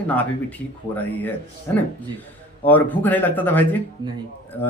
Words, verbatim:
नाभि भी ठीक हो रही है, है ना जी। और भूख नहीं लगता था भाई जी? नहीं।